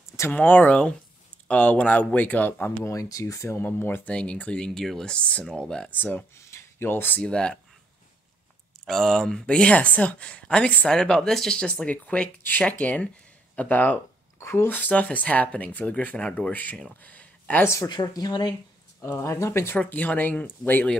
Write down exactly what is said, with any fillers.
tomorrow, uh, when I wake up, I'm going to film one more thing, including gear lists and all that. So you'll see that. Um, but yeah, so I'm excited about this. Just, just like a quick check-in about cool stuff is happening for the Griffin Outdoors channel. As for turkey hunting, uh, I've not been turkey hunting lately